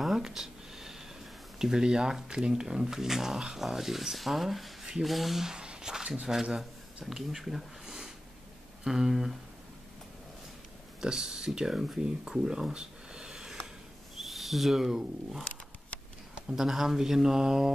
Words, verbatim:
Jagd. Die wilde Jagd klingt irgendwie nach äh, D S A, Fion, beziehungsweise sein Gegenspieler. Das sieht ja irgendwie cool aus. So. Und dann haben wir hier noch